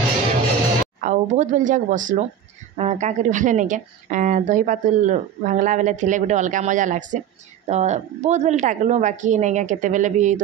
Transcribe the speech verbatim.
आउ बहुत बेल जाक बसलु क्या करें नहीं क्या दही पातुल भांगला बेले थिले गोटे अलग मजा लगसी तो बहुत बेल टाकलु बाकी नहीं क्या केते बेले भी